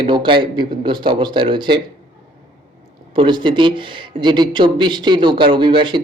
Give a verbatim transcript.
নৌকায় বিপদগ্রস্ত অবস্থায় রয়েছে। পরিস্থিতি যেটি চব্বিশটি নৌকার অভিবাসী